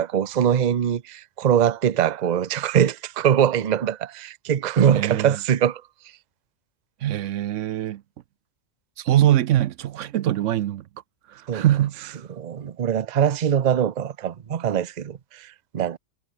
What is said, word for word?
こう、その辺に転がってた、こう、チョコレートとこうワイン飲んだら、結構うまかったっすよ。へえ。想像できないね。チョコレートでワイン飲むのか。そうなんですよ。これが正しいのかどうかは多分わかんないですけど、なん